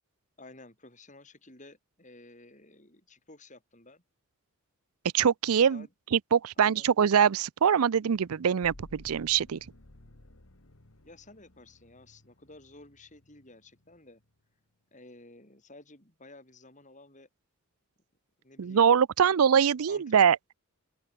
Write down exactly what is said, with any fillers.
Aynen, profesyonel şekilde, eee, kickboks yaptım ben. E, çok iyi. Daha Kickboks bence aynen. çok özel bir spor ama dediğim gibi benim yapabileceğim bir şey değil. Ya sen de yaparsın ya aslında. O kadar zor bir şey değil gerçekten de. Eee, sadece bayağı bir zaman alan ve ne bileyim Zorluktan dolayı değil de antren